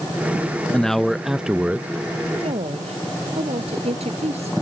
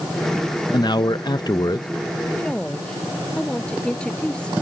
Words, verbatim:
An hour afterward. Oh, I want to introduce